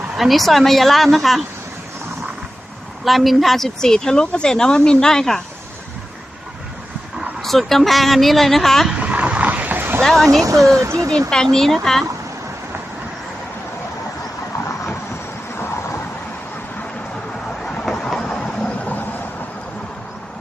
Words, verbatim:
อันนี้ซอยมายาลาบนะคะรามอินทราสิบสี่ทะลุเกษตรนวมินทร์ได้ค่ะสุดกำแพงอันนี้เลยนะคะแล้วอันนี้คือที่ดินแปลงนี้นะคะ